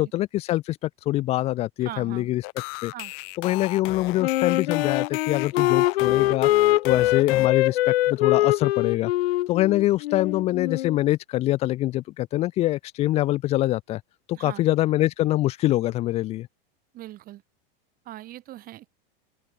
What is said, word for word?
होता है ना कि सेल्फ रिस्पेक्ट थोड़ी बात आ जाती है हाँ, फैमिली हाँ। की रिस्पेक्ट पे। हाँ। तो कहीं न कहीं उन्होंने मुझे उस टाइम भी समझाया था कि अगर तू जॉब छोड़ेगा तो ऐसे हमारी रिस्पेक्ट पे थोड़ा असर पड़ेगा। तो कहीं न कहीं उस टाइम तो मैंने जैसे मैनेज कर लिया था, लेकिन जब कहते हैं ना कि एक्सट्रीम लेवल पे चला जाता है, तो हाँ, काफ़ी ज़्यादा मैनेज करना मुश्किल हो गया था मेरे लिए। बिल्कुल। हाँ, ये तो है।